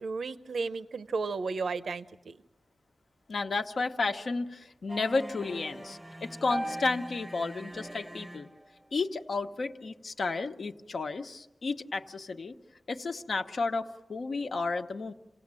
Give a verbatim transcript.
reclaiming control over your identity. And that's why fashion never truly ends. It's constantly evolving, just like people. Each outfit, each style, each choice, each accessory, it's a snapshot of who we are at the moment.